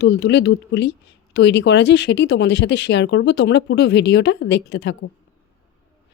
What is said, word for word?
তুলতুলে দুধ পুলি তৈরি করা যায় সেটি তোমাদের সাথে শেয়ার করব। তোমরা পুরো ভিডিওটা দেখতে থাকো।